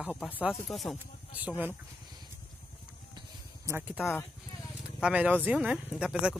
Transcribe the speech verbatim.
carro passar a situação. Vocês estão vendo? Aqui tá, tá melhorzinho, né? Apesar que